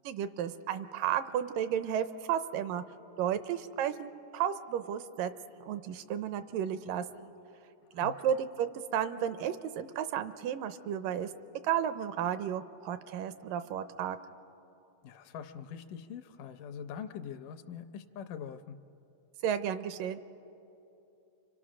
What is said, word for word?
Die gibt es. Ein paar Grundregeln helfen fast immer. Deutlich sprechen, Pausen bewusst setzen und die Stimme natürlich lassen. Glaubwürdig wirkt es dann, wenn echtes Interesse am Thema spürbar ist, egal ob im Radio, Podcast oder Vortrag. Ja, das war schon richtig hilfreich. Also danke dir, du hast mir echt weitergeholfen. Sehr gern geschehen.